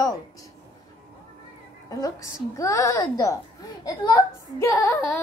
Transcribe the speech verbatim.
It looks good. It looks good.